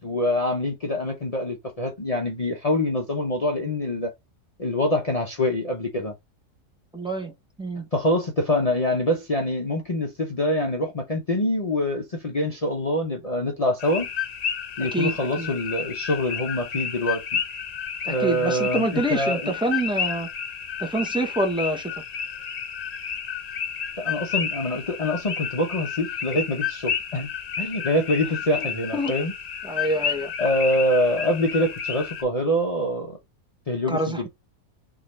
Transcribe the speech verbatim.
وعاملين كده اماكن بقى للكافيهات، يعني بيحاولوا ينظموا الموضوع لان ال- الوضع كان عشوائي قبل كده. والله. مم. فخلاص اتفقنا يعني، بس يعني ممكن الصيف ده يعني نروح مكان تاني، والصيف الجاي ان شاء الله نبقى نطلع سوا، يكونوا اكيد خلصوا اكيد. ال- الشغل اللي هم فيه دلوقتي. اكيد، بس انت ما آه انت، قلتليش انت فين، انت فين صيف ولا شتاء؟ انا اصلا انا قلت انا اصلا كنت بكره الصيف لغايه ما جيت الشغل لغايه ما جيت الساحل هنا، فاهم؟ ايوه ايوه. آه قبل كده كنت شغال في القاهره، في هليوبس كرزة. الجديد.